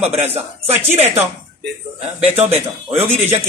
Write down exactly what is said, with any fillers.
Braza. Fati béton. Béton, béton. On y a déjà qui